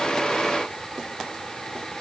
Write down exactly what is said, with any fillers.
(no speech)